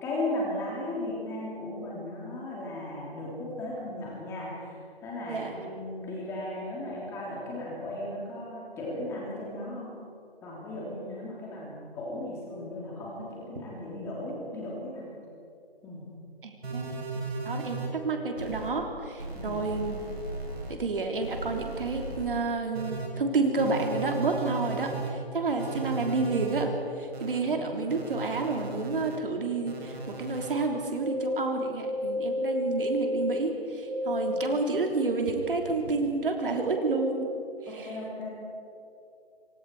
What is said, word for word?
Cái bằng lái Việt Nam của mình á là được quốc tế công nhận nha. Đó là Dạ. em đi ra nếu mà em coi được cái bằng của em nó có chữ tiếng Anh ở trên đó hông? Còn ví dụ như nếu mà cái bằng cũ ngày xưa hình như là không có chữ tiếng Anh thì đi đổi đi đổi tiếng Anh. Ừm. Đó, em cũng thắc mắc cái chỗ đó. Rồi, vậy thì em đã có những cái ờ, thông tin cơ bản rồi đó, bớt lo rồi đó. Chắc là sang năm em đi liền á, đi hết ở mấy nước châu Á rồi, muốn ờ, thử đi một cái nơi xa một xíu, đi châu Âu chẳng hạn. Thì em đang nghĩ việc đi Mỹ. Rồi, cảm ơn chị rất nhiều về những cái thông tin rất là hữu ích luôn.